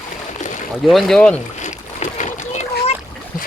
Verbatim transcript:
เอาโยนโยน